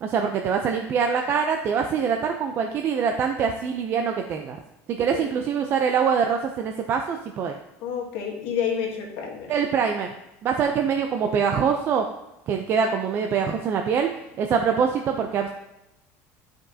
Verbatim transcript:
O sea, porque te vas a limpiar la cara, te vas a hidratar con cualquier hidratante así liviano que tengas. Si querés inclusive usar el agua de rosas en ese paso, sí podés. Ok, y de ahí me echo el primer. El primer. Vas a ver que es medio como pegajoso, que queda como medio pegajoso en la piel. Es a propósito porque